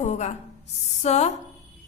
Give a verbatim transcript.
होगा स